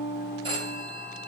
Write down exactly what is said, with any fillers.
(no speech)